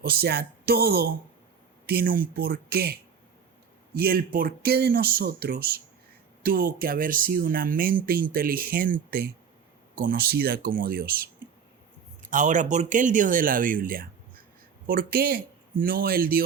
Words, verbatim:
O sea, todo tiene un porqué. Y el porqué de nosotros tuvo que haber sido una mente inteligente conocida como Dios. Ahora, ¿por qué el Dios de la Biblia? ¿Por qué no el Dios